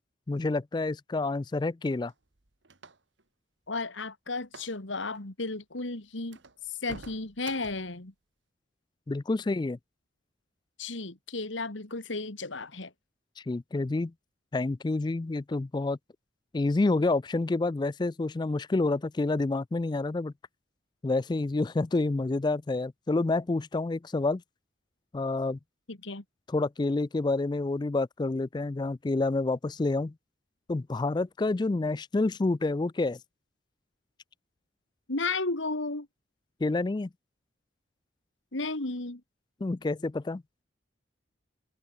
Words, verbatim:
मुझे लगता है इसका आंसर है केला। और आपका जवाब बिल्कुल ही सही है। बिल्कुल सही है। जी, केला बिल्कुल सही जवाब है। ठीक है जी। थैंक यू जी, ये तो बहुत इजी हो गया। ऑप्शन के बाद वैसे सोचना मुश्किल हो रहा था, केला दिमाग में नहीं आ रहा था, बट वैसे इजी हो गया तो ये मजेदार था यार। चलो मैं पूछता हूँ एक सवाल। आ, ठीक है। थोड़ा केले के बारे में और भी बात कर लेते हैं, जहाँ केला मैं वापस ले आऊं। तो भारत का जो नेशनल फ्रूट है वो क्या है? मैंगो। केला नहीं है? नहीं। हम्म, कैसे पता?